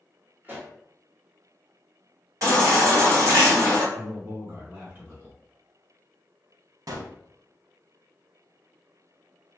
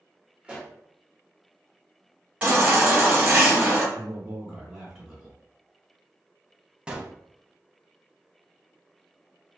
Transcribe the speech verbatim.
Hugo Bogart laughed a little.